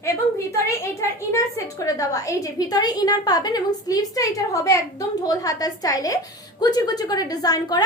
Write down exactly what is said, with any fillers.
এবং ভিতরে এটার ইনার সেট করে দেওয়া, এই যে ভিতরে ইনার পাবেন এবং স্লিভসটা এটার হবে একদম ঢোল হাতা স্টাইলে কুচি কুচি করে ডিজাইন করা।